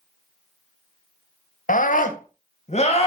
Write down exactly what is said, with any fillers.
Ah! Ah!